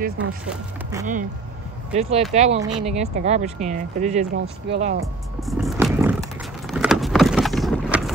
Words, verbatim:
Just gonna sit. Mm. Just let that one lean against the garbage can because it just don't spill out.